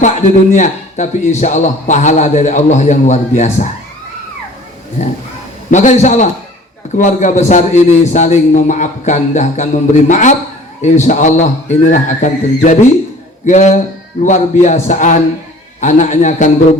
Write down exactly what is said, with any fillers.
Pak di dunia, tapi insya Allah pahala dari Allah yang luar biasa. Ya. Maka insya Allah keluarga besar ini saling memaafkan dan akan memberi maaf. Insya Allah inilah akan terjadi keluar biasaan, anaknya akan berubah.